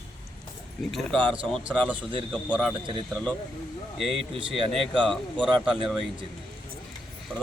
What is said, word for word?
నూట ఆరు సంవత్సరాల సుదీర్ఘ పోరాట చరిత్రలో ఏఐటీయూసీ అనేక పోరాటాలు నిర్వహించింది.